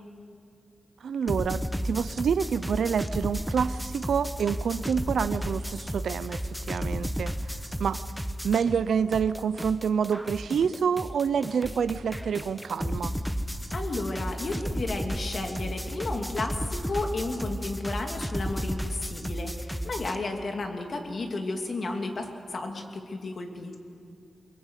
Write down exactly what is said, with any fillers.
Allora, ti posso dire che vorrei leggere un classico e un contemporaneo con lo stesso tema, effettivamente. Ma meglio organizzare il confronto in modo preciso o leggere e poi riflettere con calma? Allora, io ti direi di scegliere prima un classico e un contemporaneo sull'amore impossibile, magari alternando i capitoli o segnando i passaggi che più ti colpiscono.